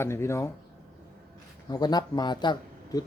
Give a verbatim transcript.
นี่พี่น้องเราก็นับมาจากจุด